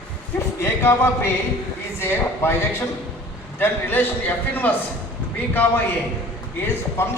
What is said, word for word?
If A comma B is a bijection, then relation F inverse B comma A is function